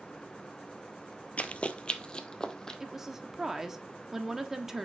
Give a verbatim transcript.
It was a surprise when one of them turned